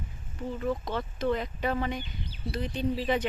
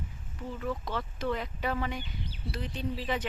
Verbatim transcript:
পুরো কত একটা মানে দুই তিন বিঘা